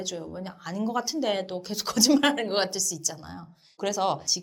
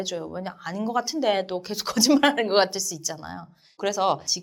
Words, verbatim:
해줘요. 왜냐 아닌 것 같은데 또 계속 거짓말하는 것 같을 수 있잖아요. 그래서 지금